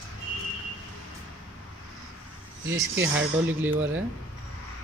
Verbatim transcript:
ये इसके hydraulic liver है।